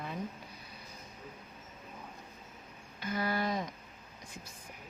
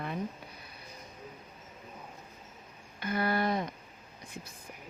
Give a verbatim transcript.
ห้าสิบ